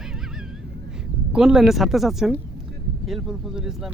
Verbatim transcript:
কোন লাইনে ছাড়তে চাচ্ছেন? হিলফুল ফজল ইসলাম